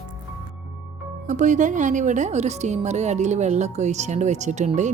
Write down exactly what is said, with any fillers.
അപ്പോൾ ഇതാ ഞാനിവിടെ ഒരു സ്റ്റീമർ അടിയിൽ വെള്ളമൊക്കെ ഒഴിച്ചാണ്ട് വെച്ചിട്ടുണ്ട്.